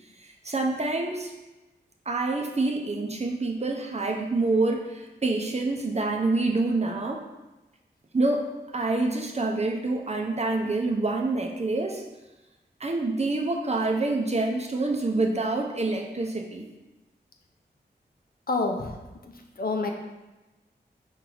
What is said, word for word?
Sometimes I feel ancient people had more patience than we do now. No, I just struggled to untangle one necklace, and they were carving gemstones without electricity. Oh, oh my